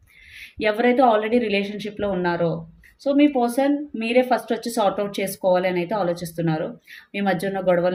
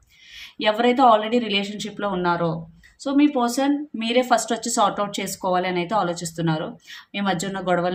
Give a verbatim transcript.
ఎవరైతే ఆల్రెడీ రిలేషన్షిప్లో ఉన్నారో సో మీ పర్సన్ మీరే ఫస్ట్ వచ్చి సార్ట్ అవుట్ చేసుకోవాలి అని అయితే ఆలోచిస్తున్నారు. మీ మధ్య ఉన్న గొడవలు